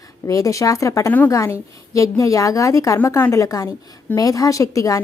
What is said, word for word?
వేదశాస్త్ర పఠనము కానీ, యజ్ఞ యాగాది కర్మకాండలు కానీ, మేధాశక్తి కానీ